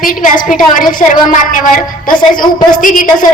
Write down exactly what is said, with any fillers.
व्यासपीठावरील सर्व मान्यवर तसेच उपस्थित इतर